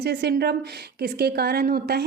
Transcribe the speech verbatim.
syndrome किसके कारण होता है?